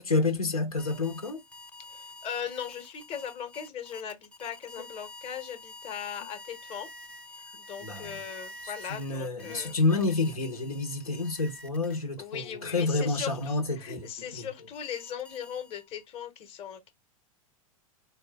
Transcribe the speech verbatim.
Tu habites aussi à Casablanca? Euh, non, je suis casablancaise, mais je n'habite pas à Casablanca, j'habite à, à Tétouan. Donc Bah, euh, c'est voilà, une, donc euh, euh, c'est une magnifique ville. Je l'ai visitée une seule fois. Je le trouve oui, oui, très oui, c'est vraiment surtout, charmante, cette ville. c'est surtout les environs de Tétouan qui sont